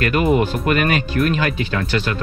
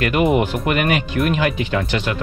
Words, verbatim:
けど、そこでね急に入ってきたんちゃちゃっと